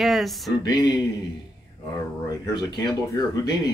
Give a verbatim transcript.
Yes. Houdini. All right, here's a candle here. Houdini.